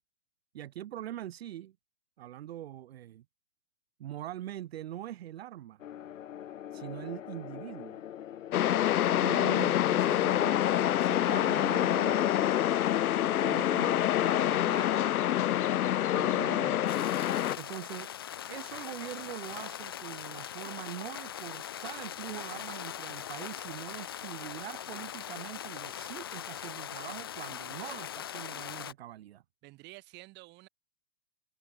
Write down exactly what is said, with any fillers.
Y aquí el problema en sí, hablando eh, moralmente, no es el arma, sino el individuo. Entonces, eso el gobierno lo hace de la forma no de forzar el flujo de armas dentro del país, sino de figurar políticamente y decir que está haciendo el trabajo cuando no lo está haciendo realmente a cabalidad. Vendría siendo una